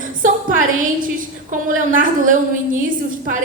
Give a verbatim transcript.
São parentes, como o Leonardo leu no início, os parentes